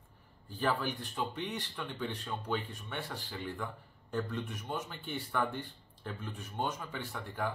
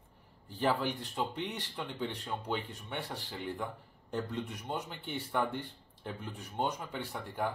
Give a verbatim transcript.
Για βελτιστοποίηση των υπηρεσιών που έχεις μέσα στη σελίδα, εμπλουτισμός με case studies, εμπλουτισμός με περιστατικά,